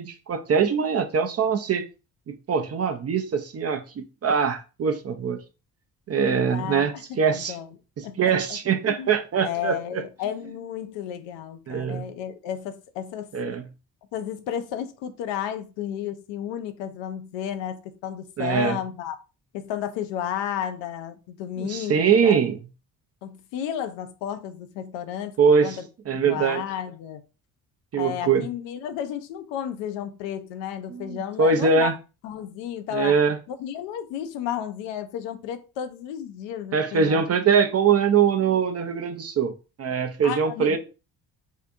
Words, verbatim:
gente ficou até de manhã, até o sol nascer. E, pô, tinha uma vista assim, ó, que, ah, por favor, é, ah, né? Esquece, esquece. É, é muito legal, cara. É. É, essas, essas, é. essas expressões culturais do Rio, assim, únicas, vamos dizer, né? Essa questão do samba, é. questão da feijoada, do domingo. Sim. Né? São filas nas portas dos restaurantes. Pois, é verdade. Que é, aqui em Minas a gente não come feijão preto, né? Do feijão pois não é, é. marronzinho. Tá é. No Rio não existe o marronzinho, é feijão preto todos os dias. É, aqui, feijão né? preto é como é no, no, no Rio Grande do Sul. É feijão ah, preto.